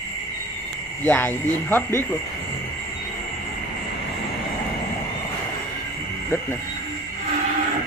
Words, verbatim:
Dài pin hết biết luôn. Đít nè.